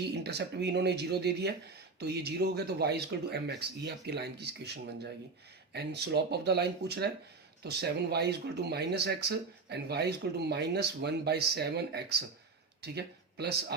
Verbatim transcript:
Intercept भी इन्होंने zero दे दिया है, तो ये जीरो हो गया, तो Y equal to M x, ये आपकी लाइन की इक्वेशन बन जाएगी। And slope of the line पूछ रहा है, तो seven Y equal to minus x and Y equal to minus one by seven x, ठीक है, प्लस